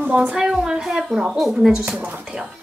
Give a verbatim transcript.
한번 사용을 해보라고 보내주신 것 같아요.